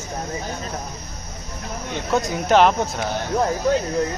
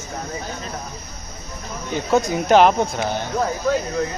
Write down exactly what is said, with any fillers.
ఎక్కువ ఇంత ఆపొచ్చురా.